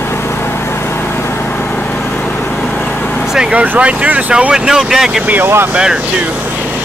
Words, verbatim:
This thing goes right through the snow. With no deck, it'd be a lot better too.